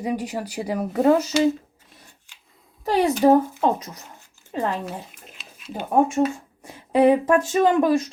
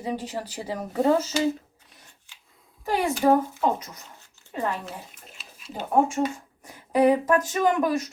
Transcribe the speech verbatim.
siedemdziesiąt siedem groszy. To jest do oczów. Liner do oczów. Patrzyłam, bo już